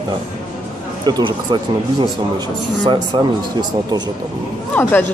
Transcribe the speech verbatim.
Да. Это уже касательно бизнеса, мы сейчас mm-hmm. сами, естественно, тоже там... Ну, опять же,